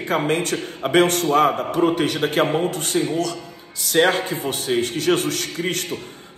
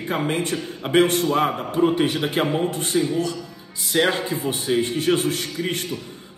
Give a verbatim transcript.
ricamente abençoada, protegida, que a mão do Senhor cerque vocês, que Jesus Cristo